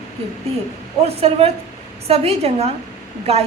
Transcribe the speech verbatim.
कीर्ति और सर्वत्र सभी जगह गाई